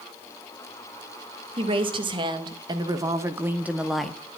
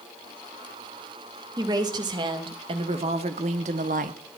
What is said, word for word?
He raised his hand, and the revolver gleamed in the light.